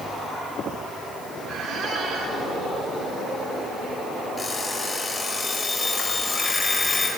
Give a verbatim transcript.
(no speech)